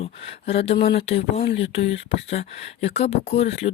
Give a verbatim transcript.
Ради мене той пан лютує спасе. Яка б користь